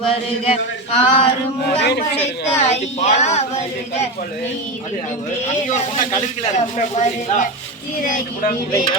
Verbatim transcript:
வருக ஆறுமுகம் படைத்த ஐயா வருக.